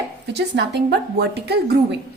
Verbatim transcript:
which is nothing but vertical grooving.